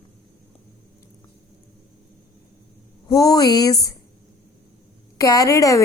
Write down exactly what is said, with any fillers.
who is carried away